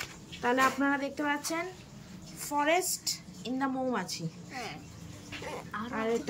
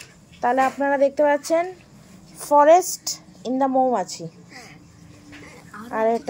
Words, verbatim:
তাহলে আপনারা দেখতে পাচ্ছেন ফরেস্ট ইন দ্য মৌমাছি। আর এটা